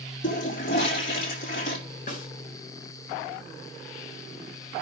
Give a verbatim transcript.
(no speech)